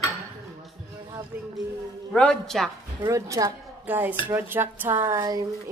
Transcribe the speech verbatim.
We're having the road jack. Road jack, guys. Road jack time.